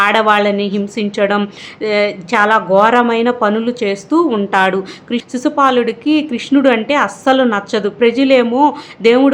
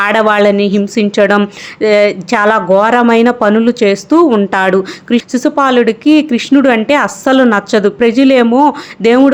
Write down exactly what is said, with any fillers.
ఆడవాళ్ళని హింసించడం, చాలా ఘోరమైన పనులు చేస్తూ ఉంటాడు. శిశుపాలుడికి కృష్ణుడు అంటే అస్సలు నచ్చదు. ప్రజలేమో దేవుడు